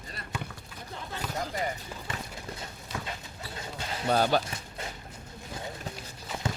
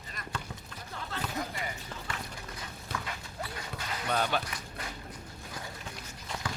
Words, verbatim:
Baba.